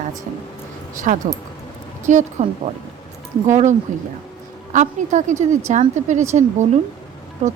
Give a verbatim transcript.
আছেন। সাধক কিয়ৎক্ষণ পরে গরম হইয়া, আপনি তাকে যদি জানতে পেরেছেন বলুন।